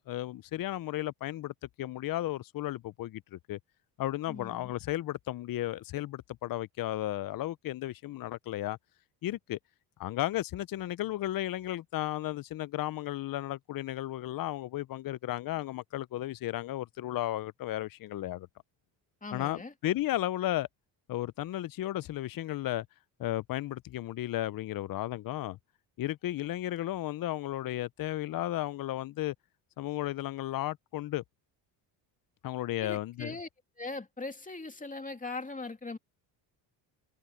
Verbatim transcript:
அ சரியான முறையில பயன்படுத்திக்க முடியாத ஒரு சூழல் இப்போ போய்க்கிட்டு இருக்கு. அப்படின்னு தான் பண்ண ம். அவங்கள செயல்படுத்த முடிய செயல்படுத்தப்பட வைக்காத அளவுக்கு எந்த விஷயமும் நடக்கலையா? இருக்கு. ஆங்காங்க சின்ன சின்ன நிகழ்வுகள்ல இளைஞர்களுக்கு தான் அந்த அந்த சின்ன கிராமங்கள்ல நடக்கக்கூடிய நிகழ்வுகள்லாம் அவங்க போய் பங்கெடுக்கிறாங்க. அங்க மக்களுக்கு உதவி செய்றாங்க. ஒரு திருவிழாவாகட்டும், வேற விஷயங்கள்ல ஆகட்டும். ஆனா, ஆமாங்க. பெரிய அளவுல ஒரு தன்னெழுச்சியோட சில விஷயங்கள்ல அ பயன்படுத்திக்க முடியல அப்படிங்கிற ஒரு ஆதங்கம் இருக்கு. இளைஞர்களும் வந்து அவங்களுடைய தேவையில்லாத அவங்கள வந்து சமூக வலைதளங்கள் ஆட்கொண்டு அவங்களுடைய வந்து இதுக்கு இந்த பிரஸ் யூஸ் எல்லாமே காரணமா இருக்கு.